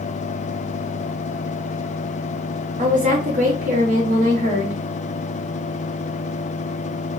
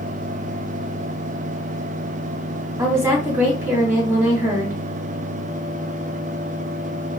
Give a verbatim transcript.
I was at the Great Pyramid when I heard.